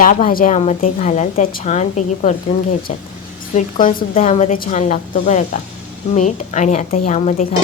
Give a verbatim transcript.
त्या भाज्या यामध्ये घालाल त्या छानपैकी परतून घ्यायच्यात. स्वीट कॉर्नसुद्धा ह्यामध्ये छान लागतो बरं का. मीठ आणि आता ह्यामध्ये घाल